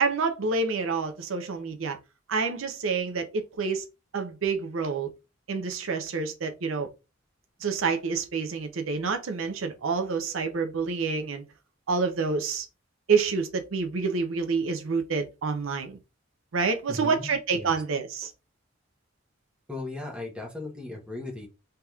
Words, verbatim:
I'm not blaming at all the social media. I'm just saying that it plays a big role in the stressors that, you know, society is facing it today, not to mention all those cyberbullying and all of those issues that we really, really is rooted online. Right? Well, so what's Mm-hmm. your take on Yes. this? Well, yeah, I definitely agree with you.